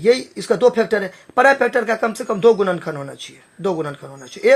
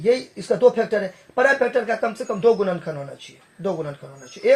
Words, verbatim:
ये इसका दो फैक्टर है, पराये फैक्टर का कम से कम दो गुणनखंड होना चाहिए, दो गुणनखंड होना चाहिए।